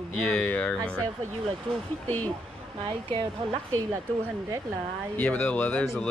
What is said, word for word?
Yeah, yeah, I remember. I sell for you là two fifty. Mà ai kêu thôi lucky là two hundred là ai. Yeah, but the leather's a little